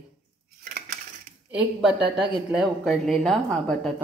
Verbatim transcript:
एक बटाटा घेतलाय उकडलेला, हा बटाटा